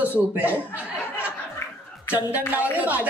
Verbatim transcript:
soup है, चंदन नाव